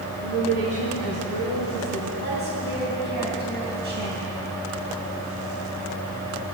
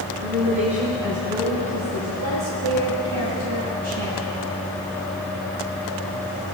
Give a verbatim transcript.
Illumination is really